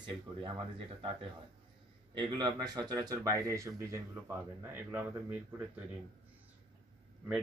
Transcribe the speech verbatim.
Sell করি, আমাদের যেটা তাতে হয়। এগুলো আপনার সচরাচর বাইরে এইসব ডিজাইনগুলো পাবেন না, এগুলো আমাদের মিরপুরের তৈরি